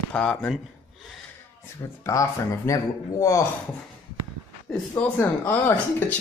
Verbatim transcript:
apartment. This is the bathroom. I've never. Whoa, this is awesome. Oh, I think it's